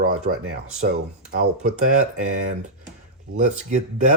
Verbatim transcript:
garage right now. So I will put that, and let's get that